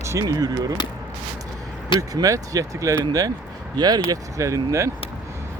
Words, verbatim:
için yürüyorum. Hükümet yetkililerinden, yer yetkililerinden